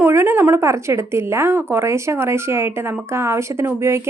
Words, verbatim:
മുഴുവനും നമ്മൾ പറിച്ചെടുത്തില്ല, കുറേശ്ശെ കുറേശ്ശെയായിട്ട് നമുക്ക് ആവശ്യത്തിന് ഉപയോഗിക്കാൻ